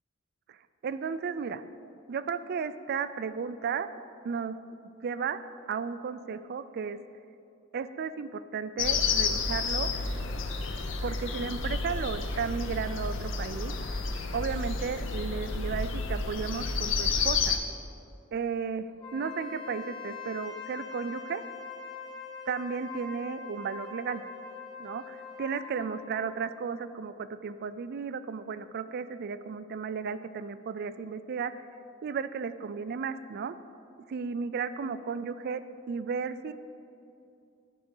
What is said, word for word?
Entonces, mira, yo creo que esta pregunta nos lleva a un consejo que es, esto es importante revisarlo porque si la empresa lo está migrando a otro país, obviamente le le va a decir: "Te apoyamos con tu esposa". Eh, no sé en qué país estés, pero ser cónyuge también tiene un valor legal, ¿no? Tienes que demostrar otras cosas, como cuánto tiempo has vivido, como bueno, creo que ese sería como un tema legal que también podrías investigar y ver qué les conviene más, ¿no? Si migrar como cónyuge y ver si